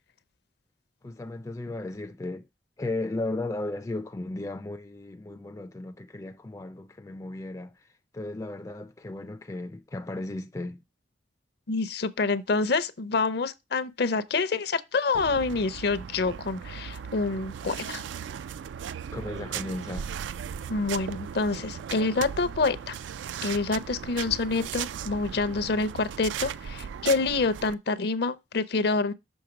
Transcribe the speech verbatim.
Justamente eso iba a decirte, que la verdad había sido como un día muy, muy monótono, que quería como algo que me moviera. Entonces, la verdad, qué bueno que, que apareciste. Y súper, entonces vamos a empezar. ¿Quieres iniciar tú o inicio yo con un poema? Comienza, comienza. Bueno, entonces, el gato poeta. El gato escribió un soneto maullando sobre el cuarteto. ¿Qué lío, tanta rima? Prefiero dormir